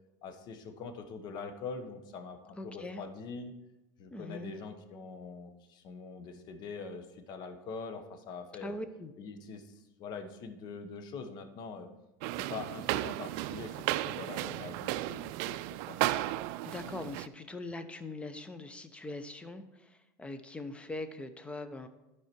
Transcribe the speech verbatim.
assez choquantes autour de l'alcool, donc ça m'a un peu OK. refroidi. Je Mmh connais des mh. gens qui ont qui sont décédés, heu, suite à l'alcool, enfin ça a fait, Ah heu, oui. oui, c'est c voilà, une suite de de choses. Maintenant, heu, c'est pas un truc en particulier, c'est plutôt, voilà, la drogue. D'accord, donc c'est plutôt l'accumulation de situations, heu, qui ont fait que toi, ben